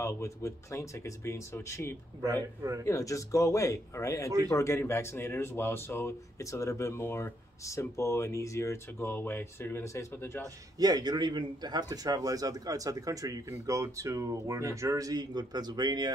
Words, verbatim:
uh, with with plane tickets being so cheap, right? Right. right. You know, just go away, all right? And or people are getting vaccinated as well, so it's a little bit more simple and easier to go away. So you're going to say something, Josh? Yeah, you don't even have to travel outside the, outside the country. You can go to, we're in yeah. New Jersey, you can go to Pennsylvania.